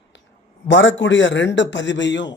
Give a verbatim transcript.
வரக்கூடிய ரெண்டு பதிவையும்